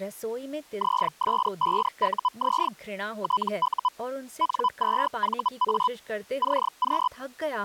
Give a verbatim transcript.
रसोई में तिलचट्टों को देखकर मुझे घृणा होती है और उनसे छुटकारा पाने की कोशिश करते हुए मैं थक गया हूँ।